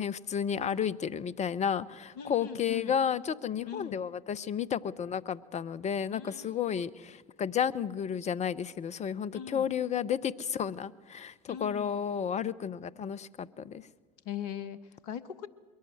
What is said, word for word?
普通に歩いてるみたいなうん光景うんうんがちょっと日本ではうん私見たことなかったので、なんかすごい、なんかジャングルじゃないですけど、そういう本当恐うん竜が出てきそうなとこうんろを歩くのが楽しかったです。えー外国